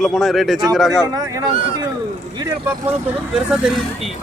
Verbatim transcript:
போனா ரேட் வச்சுங்கறாங்க. ஏன்னா குட்டி வீடியோல பாக்கும்போது பெருசா தெரியுது குட்டி.